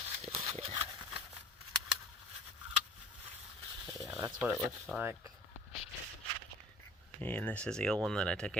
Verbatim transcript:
Yeah, that's what it looks like. And this is the old one that I took out.